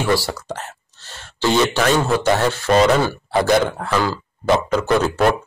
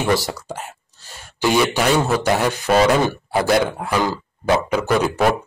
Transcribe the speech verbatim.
हो सकता है। तो ये टाइम होता है फौरन अगर हम डॉक्टर को रिपोर्ट